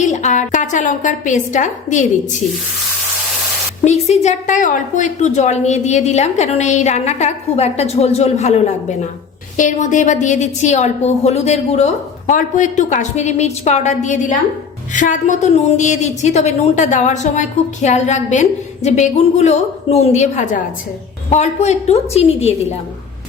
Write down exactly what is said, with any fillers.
আর কাঁচা লঙ্কার পেস্টটা দিয়ে দিচ্ছি। মিক্সির জারটায় অল্প একটু জল নিয়ে দিয়ে দিলাম, কেননা এই রান্নাটা খুব একটা ঝোলঝোল ভালো লাগবে না। এর মধ্যে এবার দিয়ে দিচ্ছি অল্প হলুদের গুঁড়ো, অল্প একটু কাশ্মীরি মির্চ পাউডার দিয়ে দিলাম, স্বাদ মতো নুন দিয়ে দিচ্ছি। তবে নুনটা দেওয়ার সময় খুব খেয়াল রাখবেন যে বেগুনগুলো নুন দিয়ে ভাজা আছে। অল্প একটু চিনি দিয়ে দিলাম।